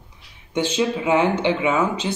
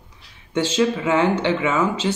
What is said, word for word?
The ship ran aground just